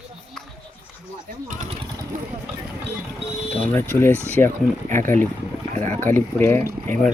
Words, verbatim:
তো আমরা চলে এসেছি এখন একালিপুর, আর একালিপুরে এবার